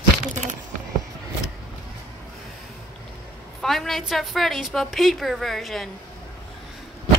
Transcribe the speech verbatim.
Five Nights at Freddy's, but paper version.